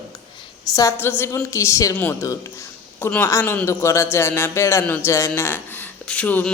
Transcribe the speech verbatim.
ছাত্রজীবন কিসের মধুর, কোনো আনন্দ করা যায় না, বেড়ানো যায় না,